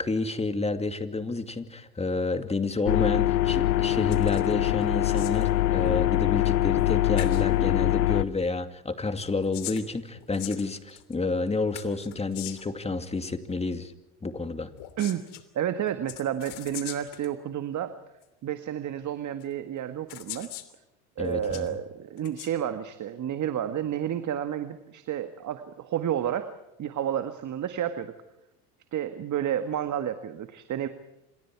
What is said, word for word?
kıyı şehirlerde yaşadığımız için e, denizi olmayan şehirlerde yaşayan insanlar e, gidebilecekleri tek yerler genelde göl veya akarsular olduğu için bence biz e, ne olursa olsun kendimizi çok şanslı hissetmeliyiz bu konuda. Evet evet, mesela benim üniversiteyi okuduğumda beş sene deniz olmayan bir yerde okudum ben. Evet. Ee, şey vardı işte, nehir vardı. Nehirin kenarına gidip işte hobi olarak havalar ısındığında şey yapıyorduk. İşte böyle mangal yapıyorduk. İşte ne